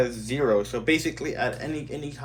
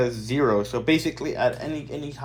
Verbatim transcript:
zero. So basically at any any time